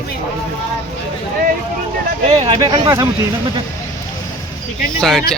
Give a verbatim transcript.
Eh, ada kan pasang muti, nak macam. Saja.